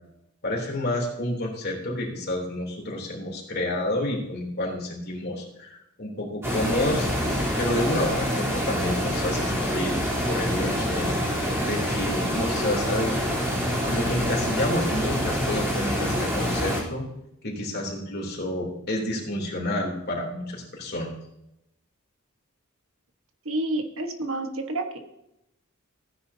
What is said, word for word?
Parece más un concepto que quizás nosotros hemos creado y con el cual nos sentimos un poco cómodos, pero de una otra forma también nos hace sufrir por el hecho de que quizás, ¿sabes? Como que encasillamos muchas cosas en este concepto que quizás incluso es disfuncional para muchas personas. Sí, es más, yo creo que